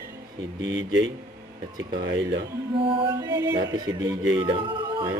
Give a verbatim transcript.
si D J at si Kyla. Dati si D J lang. Ngayon